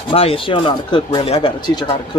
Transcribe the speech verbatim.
Maya, she don't know how to cook really. I gotta teach her how to cook.